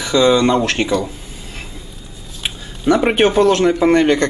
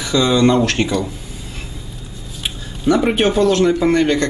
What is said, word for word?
наушников. На противоположной панели, как